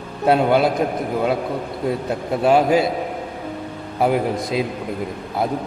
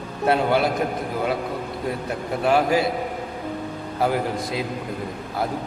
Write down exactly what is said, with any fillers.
தன் வழக்கத்துக்கு வழக்கத்துக்கு தக்கதாக அவைகள் செயல்படுகிறது. அது